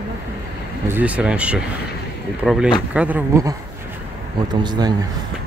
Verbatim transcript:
Здесь раньше управление кадров было в этом здании.